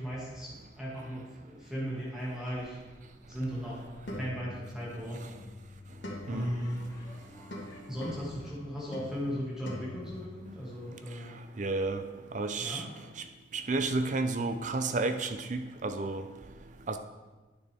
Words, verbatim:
Meistens einfach nur Filme, die einmalig sind und auch kein weiterer Teil brauchen. Mhm. Sonst hast du, schon, hast du auch Filme so wie John Wick und so geguckt? Also, äh, ja, ja, aber ich, ja? ich, ich bin echt kein so krasser Action-Typ. Also, also